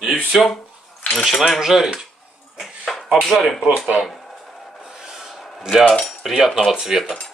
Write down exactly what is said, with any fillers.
И все, начинаем жарить. Обжарим просто для приятного цвета.